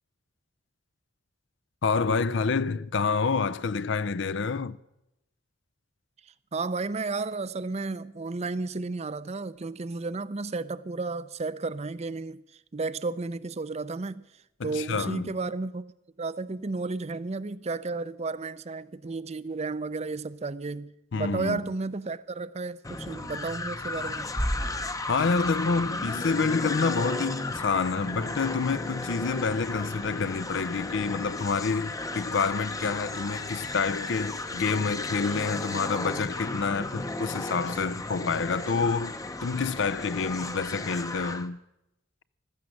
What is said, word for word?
और भाई खालिद कहाँ हो आजकल, दिखाई नहीं दे रहे हो। हाँ भाई, मैं यार असल में ऑनलाइन इसलिए नहीं आ रहा था क्योंकि मुझे ना अपना सेटअप पूरा सेट करना है। गेमिंग डेस्कटॉप लेने की सोच रहा था मैं। तो अच्छा। उसी के बारे में सोच रहा था क्योंकि नॉलेज है नहीं अभी, क्या क्या रिक्वायरमेंट्स हैं, कितनी जीबी रैम वगैरह ये सब चाहिए। बताओ यार, हम्म। तुमने तो सेट कर रखा है, कुछ बताओ मुझे इसके बारे में। हाँ यार देखो, पीसी बिल्ड करना बहुत ही आसान है, बट तुम्हें कुछ चीज़ें पहले कंसिडर करनी पड़ेगी कि मतलब तुम्हारी रिक्वायरमेंट क्या है, तुम्हें किस टाइप के गेम में खेलने हैं, तुम्हारा बजट कितना है, फिर उस हिसाब से हो पाएगा। तो तुम किस टाइप के गेम वैसे खेलते हो?